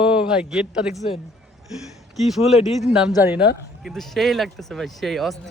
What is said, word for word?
ও ভাই গেটটা দেখছেন কি ফুল, এটির নাম জানি না, কিন্তু সেই লাগতেছে ভাই, সেই অস্থির।